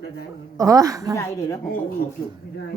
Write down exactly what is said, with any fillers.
อ๋อไม่ได้เดี๋ยวแล้วผมก็มีอยู่